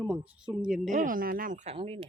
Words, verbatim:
หม่องซุ่มเย็นได้น้ำขังนี่เนี่ย